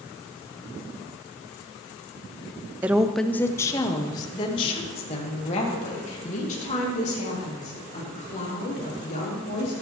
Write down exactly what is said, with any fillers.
It opens its shelves, then shuts them rapidly, and each time this happens, a cloud of young moist